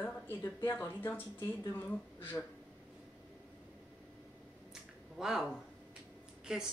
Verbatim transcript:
et de perdre l'identité de mon je. Waouh! Qu'est-ce